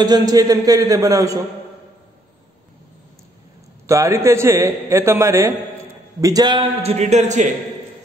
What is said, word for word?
સંયોજન છે તેમ કઈ રીતે બનાવશો? તો આ રીતે છે એ તમારે બીજા જે રીડર છે